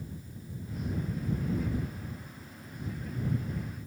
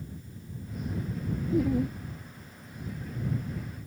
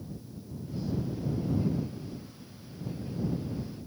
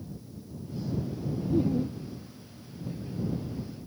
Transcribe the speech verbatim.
Mm-hmm.